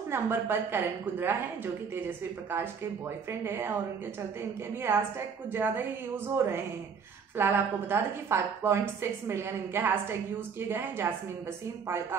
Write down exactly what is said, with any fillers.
Number पर करण कुंद्रा है जो कि तेजस्वी प्रकाश के बॉयफ्रेंड है और उनके चलते इनके भी हैशटैग कुछ ज़्यादा ही यूज़ हो रहे हैं। फिलहाल आपको बता दें कि पाँच पॉइंट छह मिलियन इनके हैशटैग यूज़ किए गए हैं। जैस्मीन वसीम